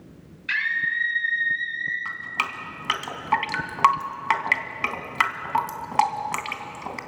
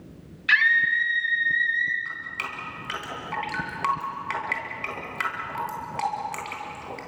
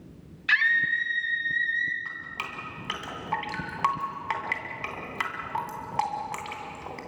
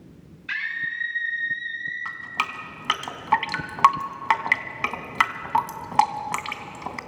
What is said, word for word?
(no speech)